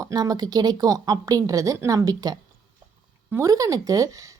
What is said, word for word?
நமக்கு கிடைக்கும் அப்படின்றது நம்பிக்கை. முருகனுக்கு